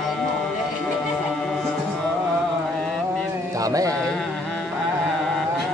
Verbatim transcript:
Chào mấy em.